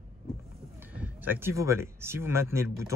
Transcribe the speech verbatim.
J'active vos balais. Si vous maintenez le bouton,